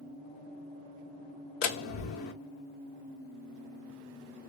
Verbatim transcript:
(no speech)